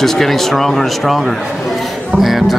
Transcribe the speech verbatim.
just getting stronger and stronger. And uh,